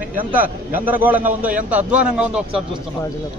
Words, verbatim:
ఎంత గందరగోళంగా ఉందో, ఎంత అధ్వానంగా ఉందో ఒకసారి చూస్తున్నాం.